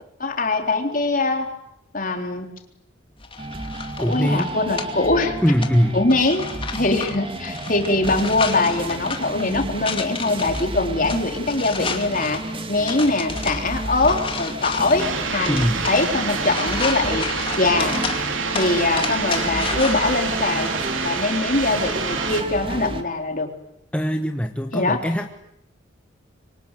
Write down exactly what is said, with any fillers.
có ai bán cái uh, um, củ nén quên rồi củ ừ, ừ. củ nén thì thì thì bà mua bà về mà nấu thử thì nó cũng đơn giản thôi. Bà chỉ cần giả nhuyễn các gia vị như là nén nè, sả, ớt, tỏi, hành, tấy xong bà trộn với lại gà thì uh, xong rồi bà cứ bỏ lên xào và nêm nếm gia vị kia cho nó đậm đà là được. Ê, nhưng mà tôi có thì một đó. cái thắc